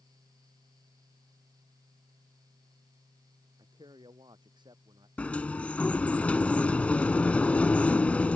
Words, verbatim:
I carry a watch except when I...